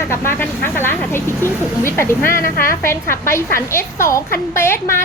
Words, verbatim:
กลับมากันอีกครั้งกับร้านหาไทยพิชชิ่งสุขุมวิทแปดสิบห้านะคะแฟนคลับใบสัน เอส สอง คันเบสมา